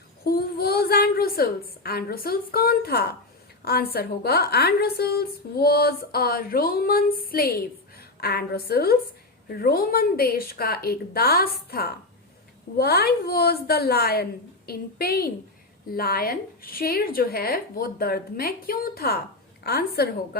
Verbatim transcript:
Who was Anne Russell's? Anne Russell's कौन था? Answer होगा Anne Russell's was a Roman slave. Anne Russell's Roman देश का एक दास था. Why was the lion in pain? Lion शेर जो है वो दर्द में क्यों था? आंसर होगा